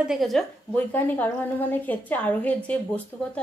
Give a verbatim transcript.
দেখেছো বৈজ্ঞানিক আরোহানুমানের ক্ষেত্রে আরোহের যে বস্তুগত